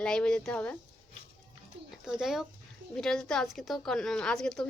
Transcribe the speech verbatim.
লাইভে যেতে হবে। তো যাই হোক, ভিডিওতে তো আজকে তো আজকে তো